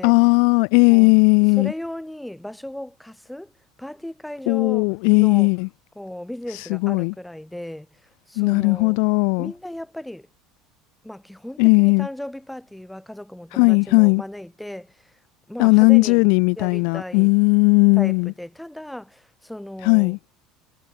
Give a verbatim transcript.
ああ、えこうそれえ、用に場所を貸すパーティー会場おー、のええ、こうビジネスがあすごい。るくらいで、そなるほのみど。んなやっぱり、まあ、基本的に誕ええ、生日パーティーは家族も友はい達もはい。招いて、まあ、あ、何派手に十人みやたいな。うーりたいタイプん。で、ただそのはい。